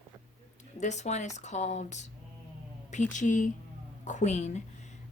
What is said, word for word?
This one is called Peachy Queen,